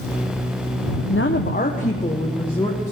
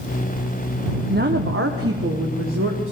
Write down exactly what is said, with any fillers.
None of our people would resort to